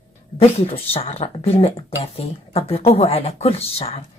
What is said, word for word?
بللوا الشعر بالماء الدافي، طبقوه على كل الشعر.